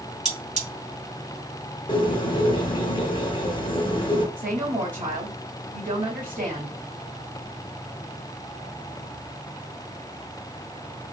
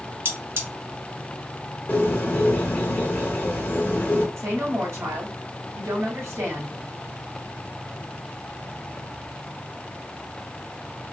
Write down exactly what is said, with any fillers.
Say no more, child. You don't understand.